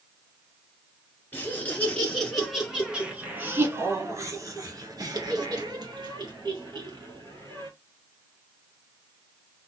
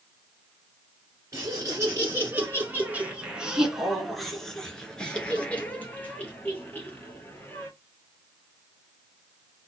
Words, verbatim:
Oh.